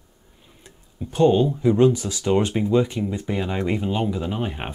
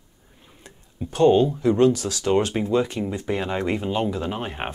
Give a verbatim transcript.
And Paul, who runs the store, has been working with B and O even longer than I have.